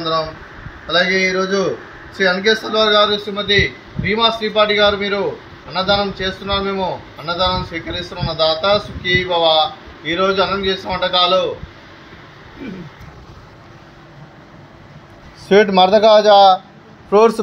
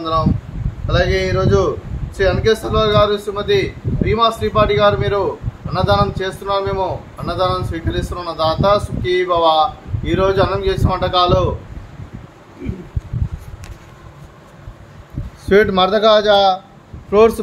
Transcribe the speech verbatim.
అలాగే ఈరోజు శ్రీ అనకేశ్వరరావు గారు శ్రీమతి భీమా శ్రీపాటి గారు మీరు అన్నదానం చేస్తున్నారు. మేము అన్నదానం స్వీకరిస్తున్న దాత సుఖీ భవ. ఈరోజు అన్నం చేసిన వంటకాలు స్వీట్ మర్దకాజా, ఫ్రూట్స్